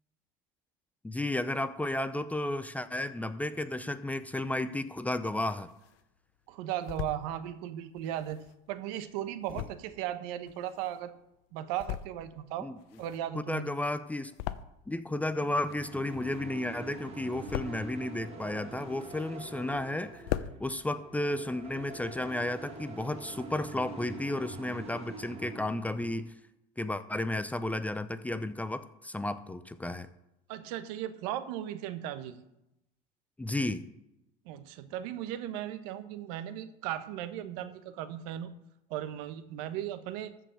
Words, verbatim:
जी, अगर आपको याद हो तो शायद नब्बे के दशक में एक फिल्म आई थी, खुदा गवाह। खुदा गवाह, हाँ बिल्कुल बिल्कुल याद है। बट मुझे स्टोरी बहुत अच्छे से याद नहीं आ रही, थोड़ा सा अगर बता सकते हो भाई तो बताओ, अगर याद हो तो खुदा मुझे। गवाह की जी, खुदा गवाह की स्टोरी मुझे भी नहीं याद है, क्योंकि वो फिल्म मैं भी नहीं देख पाया था। वो फिल्म सुना है उस वक्त, सुनने में चर्चा में आया था कि बहुत सुपर फ्लॉप हुई थी, और उसमें अमिताभ बच्चन के काम का भी के बारे में ऐसा बोला जा रहा था कि अब इनका वक्त समाप्त हो चुका है। अच्छा अच्छा, ये फ्लॉप मूवी थी अमिताभ जी की। जी। अच्छा, तभी मुझे भी, मैं भी कहूँ कि मैंने भी काफ़ी, मैं भी अमिताभ जी का काफ़ी फ़ैन हूँ। और मैं मैं भी अपने